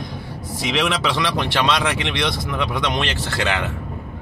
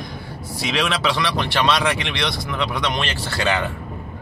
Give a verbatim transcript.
Si ve a una persona con chamarra aquí en el video, es una persona muy exagerada.